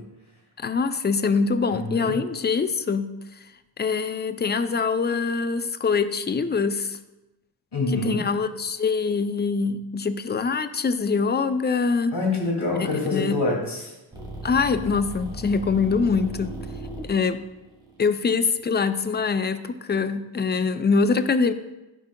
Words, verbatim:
Nossa, isso é muito bom. E além disso, é, tem as aulas coletivas, que tem Uhum. aula de, de pilates, yoga. Ai, que legal, quero fazer pilates. Ai, nossa, te recomendo muito. É, eu fiz pilates uma época, é, em outra academia.